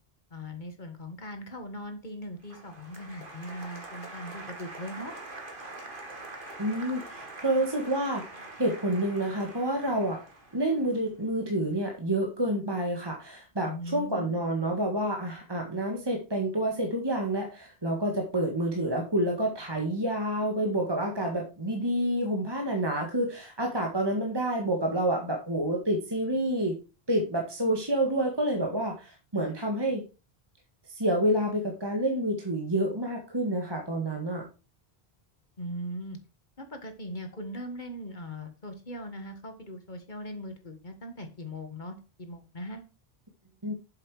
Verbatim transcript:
อ่า ในส่วนของการเข้านอน ตีหนึ่ง ตีสอง ขนาดนี้มันค่อนข้างที่จะดึกเลยเนาะ อืม เรารู้สึกว่าเหตุผลหนึ่งนะคะ เพราะว่าเราอะเล่นมือดือ มือถือเนี่ยเยอะเกินไปค่ะ แบอืบช่วงก่อนม นอนเนาะ แบบว่า อะ อาบน้ำเสร็จ แต่งตัวเสร็จทุกอย่างแล้ว เราก็จะเปิดมือถือแล้วคุณ แล้วก็ไถยาวไป บวกกับอากาศแบบดี ๆ ห่มผ้าหนา ๆ คืออากาศตอนนั้นมันได้ บวกกับเราอะแบบ โอ้โฮ ติดซีรีส์ ติดแบบ social ด้วย ก็เลยแบบว่าเหมือนทำให้เสียเวลาไปกับการเล่นมือถือเยอะมากขึ้นน่ะค่ะตอนนั้นน่ะ อืม แล้วปกติเนี่ยคุณเริ่มเล่น เอ่อ social นะคะ เข้าไปดู social เล่นมือถือเนี่ยตั้งแต่กี่โมงเนาะ ถึงกี่โมงนะคะ? อือ